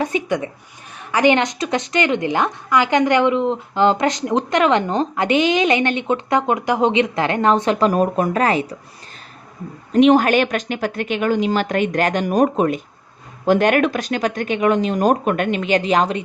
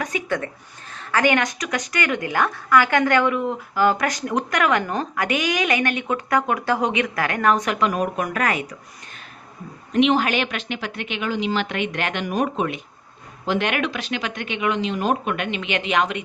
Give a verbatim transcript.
ಸಿಗ್ತದೆ. ಅದೇನು ಅಷ್ಟು ಕಷ್ಟ ಇರುವುದಿಲ್ಲ, ಯಾಕಂದರೆ ಅವರು ಪ್ರಶ್ನೆ ಉತ್ತರವನ್ನು ಅದೇ ಲೈನಲ್ಲಿ ಕೊಡ್ತಾ ಕೊಡ್ತಾ ಹೋಗಿರ್ತಾರೆ, ನಾವು ಸ್ವಲ್ಪ ನೋಡಿಕೊಂಡ್ರೆ ಆಯಿತು. ನೀವು ಹಳೆಯ ಪ್ರಶ್ನೆ ಪತ್ರಿಕೆಗಳು ನಿಮ್ಮ ಹತ್ರ ಇದ್ದರೆ ಅದನ್ನು ನೋಡ್ಕೊಳ್ಳಿ. ಒಂದೆರಡು ಪ್ರಶ್ನೆ ಪತ್ರಿಕೆಗಳು ನೀವು ನೋಡಿಕೊಂಡ್ರೆ ನಿಮಗೆ ಅದು ಯಾವ ರೀತಿ